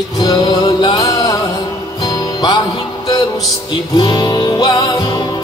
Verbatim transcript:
Telan pahit terus dibuang.